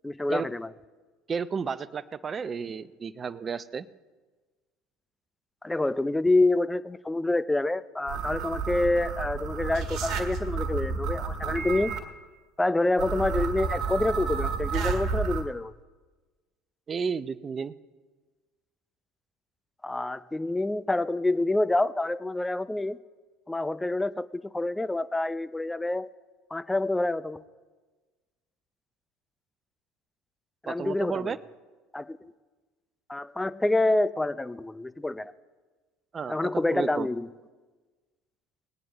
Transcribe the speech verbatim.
তুমি সেগুলো খেতে পারো। কিরকম বাজেট লাগতে পারে এই দীঘা ঘুরে আসতে? দেখো তুমি যদি বলছো যে তুমি সমুদ্র দেখতে যাবে, আহ, তাহলে তোমাকে আহ, তোমাকে ডাইরেক্ট দোকান থেকে এসে তোমাকে চলে যেতে হবে, এবং সেখানে তুমি প্রায় ধরে রাখো তোমার যদি তুমি এক কদিনে ট্যুর করবে, একদিন যাবে বলছো না দুদিন যাবে বলছো? এই দুই তিন দিন। আহ তিন দিন ছাড়া তুমি যদি দুদিনও যাও তাহলে তোমার ধরে রাখো তুমি তোমার হোটেল টোটেল সবকিছু খরচ নিয়ে তোমার প্রায় ওই পড়ে যাবে পাঁচ হাজার মতো ধরে রাখো তোমার। কত আমি মতো দুদিনের কথা পড়বে? বলছি। আর যদি আহ, পাঁচ থেকে ছ হাজার টাকা মতো পড়বে, বেশি পড়বে না। আহ, এখন তাহলে তো খুব একটা খুবই দাম কম। নেই।